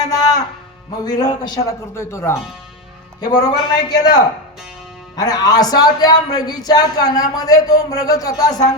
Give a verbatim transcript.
मग विरह कशाला करतोय तो राम? हे बरोबर नाही केलं. आणि असा त्या मृगीच्या कानामध्ये तो मृग कथा सांग